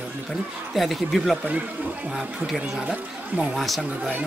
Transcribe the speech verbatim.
पनि त्यहाँदेखि विप्लव पनि उहाँ फुटेर जाँदा म उहाँसँग गएन